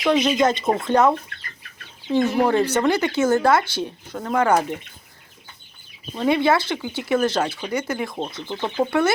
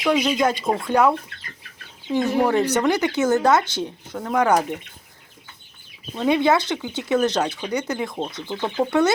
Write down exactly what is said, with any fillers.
Той же дядько вхляв, він зморився. Вони такі ледачі, що нема ради. Вони в ящику тільки лежать, ходити не хочуть. Тобто попили